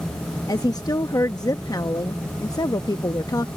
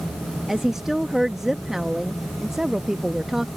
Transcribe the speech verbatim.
as he still heard Zip howling and several people were talking.